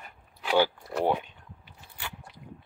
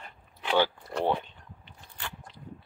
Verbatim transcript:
But boy.